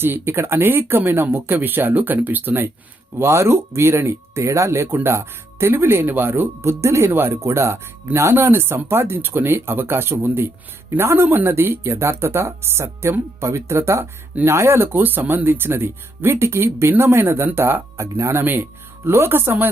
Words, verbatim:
ఇక్కడ అనేకమైన ముఖ్య విషయాలు కనిపిస్తున్నాయి. వారు వీరని తేడా లేకుండా తెలివి లేని వారు, బుద్ధి లేని వారు కూడా జ్ఞానాన్ని సంపాదించుకునే అవకాశం ఉంది. జ్ఞానం అన్నది యథార్థత, సత్యం, పవిత్రత, న్యాయాలకు సంబంధించినది. వీటికి భిన్నమైనదంతా అజ్ఞానమే. లోక సంబంధ